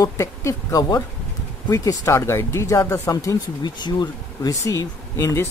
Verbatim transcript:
protective cover, quick start guide. These are the some things which you receive in this